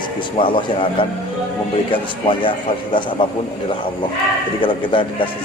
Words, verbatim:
Semua Allah yang akan memberikan semuanya, fasilitas apapun adalah Allah. Jadi kalau kita dikasih